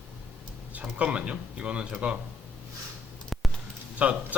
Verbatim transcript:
잠깐만요. 이거는 제가 자